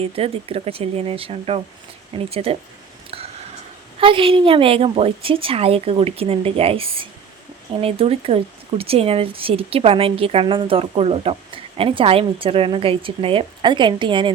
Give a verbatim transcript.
ഇത് ദിക്റൊക്കെ ചൊല്ലിയതിന് ശേഷം കേട്ടോ എണീച്ചത്. അത് കഴിഞ്ഞ് ഞാൻ വേഗം പോയിച്ച് ചായയൊക്കെ കുടിക്കുന്നുണ്ട് ഗൈസ്. അങ്ങനെ ഇതുകൂടി കുടിച്ച് കഴിഞ്ഞാൽ ശരിക്കും പറഞ്ഞാൽ എനിക്ക് കണ്ണൊന്ന് തുറക്കുള്ളൂ കേട്ടോ. അതിന് ചായ മിച്ചറാണ് കഴിച്ചിട്ടുണ്ടായത്. അത് കഴിഞ്ഞിട്ട് ഞാൻ